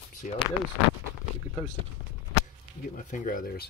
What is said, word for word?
see how it goes. Keep you posted. Get my finger out of there.